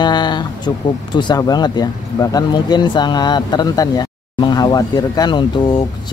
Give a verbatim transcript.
cukup susah banget ya, bahkan mungkin sangat rentan ya, mengkhawatirkan untuk